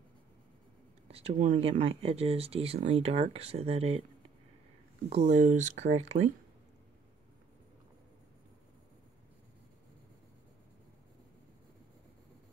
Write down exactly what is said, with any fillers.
Still want to get my edges decently dark so that it glows correctly.